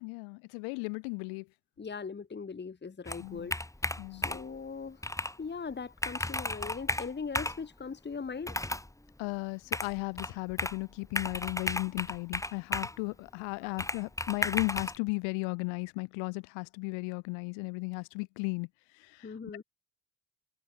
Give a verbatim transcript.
Yeah, it's a very limiting belief. Yeah, limiting belief is the right word. Yeah. So yeah, that comes to my mind. Anything, anything else which comes to your mind? Uh, so I have this habit of you know keeping my room very neat and tidy. I have to, ha- I have to my room has to be very organized. My closet has to be very organized, and everything has to be clean. Mm-hmm.